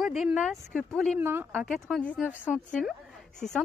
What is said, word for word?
Des masques pour les mains à quatre-vingt-dix-neuf centimes. C'est